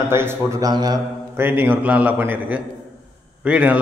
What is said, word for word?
Tiles போட்டிருக்காங்க. Painting ஒர்க்லாம் நல்லா பண்ணியிருக்கு. வீடு நல்லா